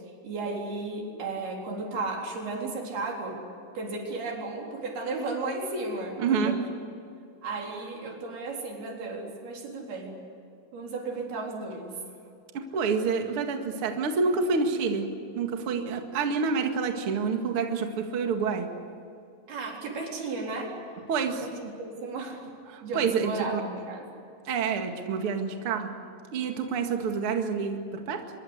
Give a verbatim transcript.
E aí, é, quando tá chovendo em Santiago, quer dizer que é bom porque tá nevando lá em cima, entendeu? Uhum. Aí eu tô meio assim, meu Deus, mas tudo bem. Vamos aproveitar os dois. Pois, é, vai dar tudo certo. Mas eu nunca fui no Chile. Nunca fui. Ali na América Latina, o único lugar que eu já fui foi o Uruguai. Ah, porque é pertinho, né? Pois. De pois, é, tipo, é, tipo uma viagem de carro. E tu conhece outros lugares ali por perto?